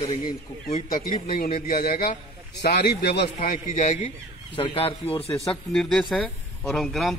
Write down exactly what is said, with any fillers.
करेंगे, इनको कोई तकलीफ नहीं होने दिया जाएगा, सारी व्यवस्थाएं की जाएगी। सरकार की ओर से सख्त निर्देश है और हम ग्राम